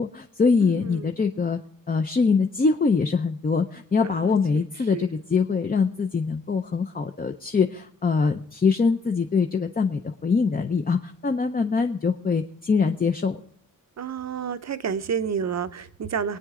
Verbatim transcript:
所以你的这个，呃，适应的机会也是很多。你要把握每一了解，次的这个是。机会，让自己能够很好地去，呃，提升自己对这个赞美的回应能力啊，慢慢慢慢你就会欣然接受。啊，太感谢你了，你讲得